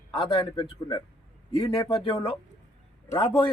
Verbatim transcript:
ఆదాయాన్ని పెంచుకున్నారు. ఈ నేపథ్యంలో రాబోయే